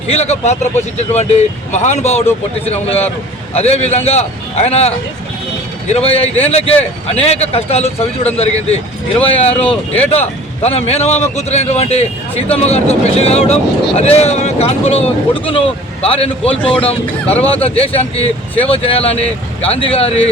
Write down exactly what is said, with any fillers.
కీలక పాత్ర పోషించేటువంటి మహానుభావుడు పొట్టి శ్రీరాములు గారు. అదేవిధంగా ఆయన ఇరవై ఐదేళ్లకే అనేక కష్టాలు చవిచూడడం జరిగింది. ఇరవై ఆరు ఏట తన మేనమామ కూతురైనటువంటి సీతమ్మ గారితో పెళ్లి కావడం, అదే కాన్పులో కొడుకును భార్యను కోల్పోవడం, తర్వాత దేశానికి సేవ చేయాలని గాంధీ గారి